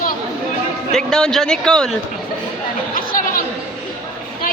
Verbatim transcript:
Take down John Nicole.